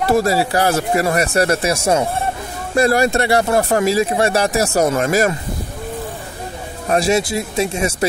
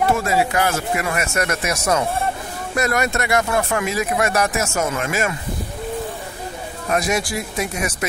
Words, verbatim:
tudo dentro de casa porque não recebe atenção. Melhor entregar para uma família que vai dar atenção, não é mesmo? A gente tem que respeitar